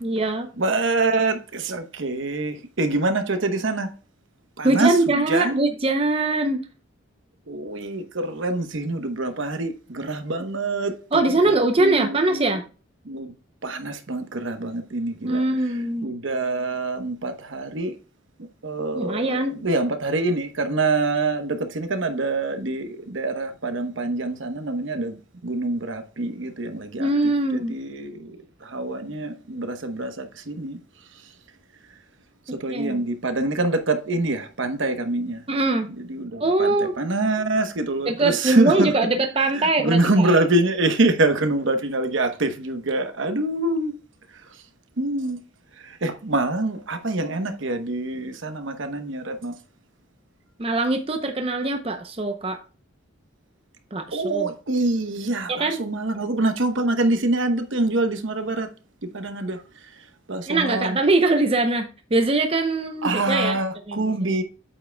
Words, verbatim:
Iya. But it's okay. Eh gimana cuaca di sana? Panas, Hujan, Kak, hujan? hujan. Wih, keren sih. Ini udah berapa hari gerah banget. Oh, di sana nggak hujan ya? Panas ya? Panas banget, gerah banget ini gila. Hmm. Udah empat hari. Uh, Lumayan. Iya, empat hari ini karena deket sini kan ada di daerah Padang Panjang sana namanya ada gunung berapi gitu yang lagi aktif. Hmm. Jadi hawanya berasa-berasa ke sini. Satu lagi yang di Padang ini kan deket ini ya, pantai kaminya. Mm. Jadi udah oh. pantai panas gitu loh. Deket gunung juga deket pantai. Gunung berapinya, iya gunung berapinya lagi aktif juga. Aduh. Hmm. Eh Malang apa yang enak ya di sana makanannya, Retno? Malang itu terkenalnya bakso, Kak. Bakso. Oh iya, ya, bakso kan? Malang. Aku pernah coba makan di sini, ada tuh yang jual di Sumatera Barat, di Padang ada. Enak gak Kak? Tapi kalau di sana biasanya kan beda ya. Aku bi